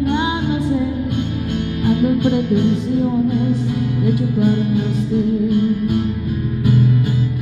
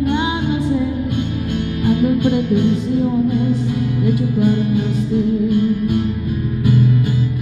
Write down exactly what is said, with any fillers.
No sé, ando en pretensiones de chuparme a usted.